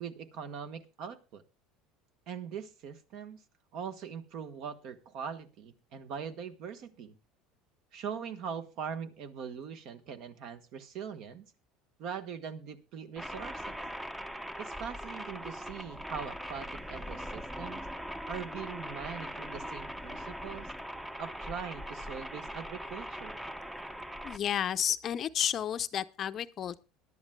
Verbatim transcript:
with economic output. And these systems also improve water quality and biodiversity, showing how farming evolution can enhance resilience rather than deplete resources. It's fascinating to see how aquatic ecosystems are being managed with the same principles applied to soil based agriculture. Yes, and it shows that agriculture